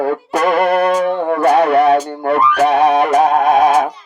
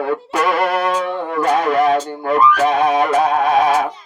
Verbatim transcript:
Bye.